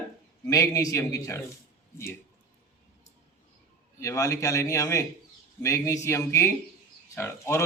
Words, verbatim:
Magnesium की छड़, ये ये वाली क्या लेनी है हमें, मैग्नीशियम की छड़। और